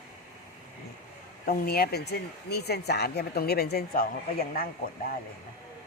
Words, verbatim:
ตรงนี้เป็นเส้นนี่เส้นสามใช่ไหมตรงนี้เป็นเส้นสองเราก็ยังนั่งกดได้เลยนะ